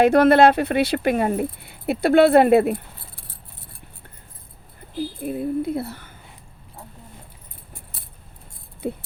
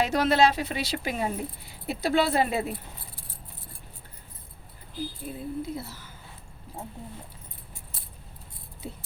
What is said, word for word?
ఐదు వందల యాభై ఫ్రీ షిప్పింగ్ అండి. విత్ బ్లౌజ్ అండి. అది ఇది ఉంది కదా,